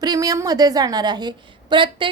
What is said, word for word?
प्रीमियममध्ये जाणार आहे. प्रत्येक